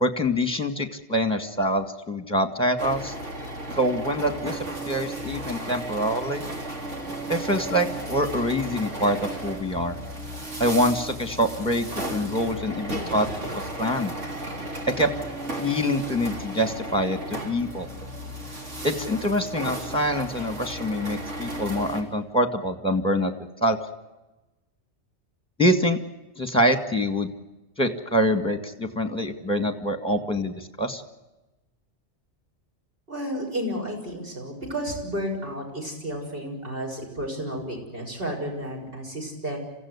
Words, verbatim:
We're conditioned to explain ourselves through job titles, so when that disappears even temporarily, it feels like we're erasing part of who we are. I once took a short break between roles and even thought it was planned. I kept feeling the need to justify it to people. It's interesting how silence in a resume makes people more uncomfortable than burnout itself. Do you think society would treat career breaks differently if burnout were openly discussed? Well, you know, I think so because burnout is still framed as a personal weakness rather than a system